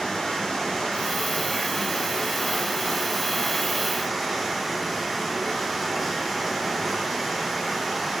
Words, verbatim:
(no speech)